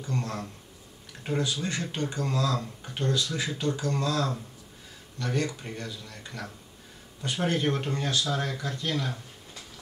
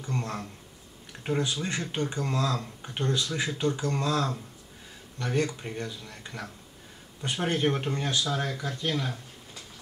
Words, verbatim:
маму, которая слышит только маму, которая слышит только маму, навек привязанная к нам. Посмотрите, вот у меня старая картина